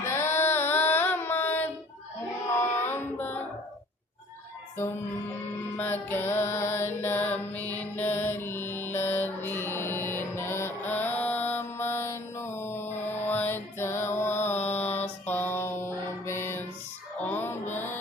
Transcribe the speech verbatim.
ثم كان من الذين آمنوا وتواصوا بالصبر